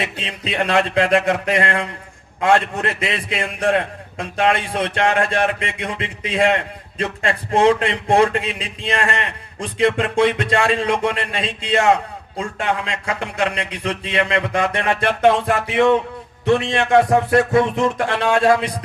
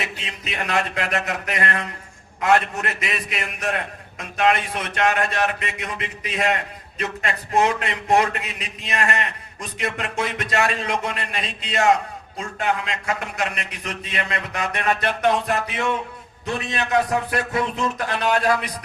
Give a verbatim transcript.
कीमती अनाज पैदा करते हैं हम। आज पूरे देश के अंदर पैंतालीस सौ चार हजार रुपये गेहूँ बिकती है। जो एक्सपोर्ट इंपोर्ट की नीतियां हैं उसके ऊपर कोई विचार इन लोगों ने नहीं किया, उल्टा हमें खत्म करने की सोची है। मैं बता देना चाहता हूं साथियों, दुनिया का सबसे खूबसूरत अनाज हम इस